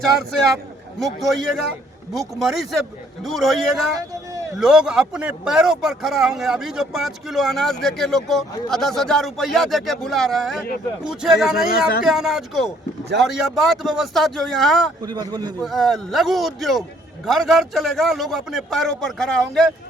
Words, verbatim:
चार से आप मुक्त होइएगा, भूखमरी से दूर होइएगा, लोग अपने पैरों पर खड़ा होंगे। अभी जो पाँच किलो अनाज देके लोग को दस हजार रुपया देके बुला रहे हैं, पूछेगा नहीं आपके अनाज को। और यह बात व्यवस्था जो यहाँ लघु उद्योग घर घर चलेगा, लोग अपने पैरों पर खड़ा होंगे।